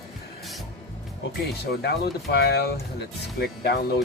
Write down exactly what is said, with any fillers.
Okay, so download the file. Let's click download